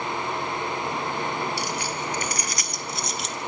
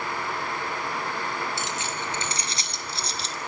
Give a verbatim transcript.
(no speech)